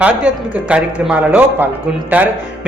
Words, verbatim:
ఆధ్యాత్మిక కార్యక్రమాలలో పాల్గొంటారు.